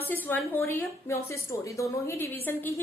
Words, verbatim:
meiosis one हो रही है, मियोसिस टू हो रही है, दोनों ही डिवीजन की ही